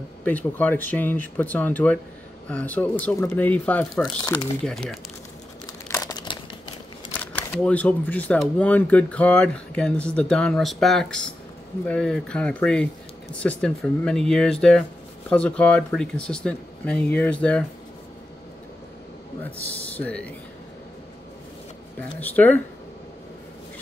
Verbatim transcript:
baseball card exchange puts onto it. Uh, so let's open up an eighty-five first, see what we get here. Always hoping for just that one good card. Again, this is the Donruss backs. They're kind of pretty consistent for many years there. Puzzle card, pretty consistent, many years there. Let's see. Bannister.